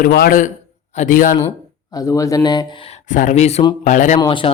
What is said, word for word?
ഒരുപാട് അധികമാണ്. അതുപോലെ തന്നെ സർവീസും വളരെ മോശമാണ്.